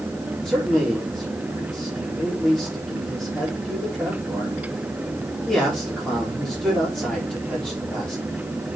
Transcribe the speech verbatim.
Certainly, at least sticking his head through the trap door, he asked the clown who stood outside to fetch the basket.